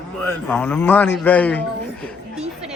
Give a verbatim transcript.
Money. On the money, baby.